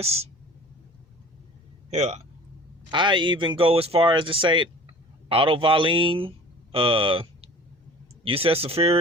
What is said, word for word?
Yeah, I even go as far as to say Otto Wallin, uh, Yusef Safiri.